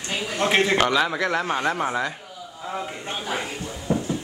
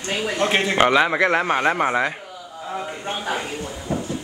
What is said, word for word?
OK， 这个。好，来嘛，该来嘛，来嘛，来。OK，让给我。